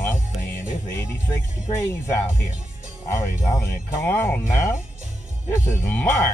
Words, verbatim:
I'm saying it's eighty-six degrees out here. All right, I mean, come on now. This is March.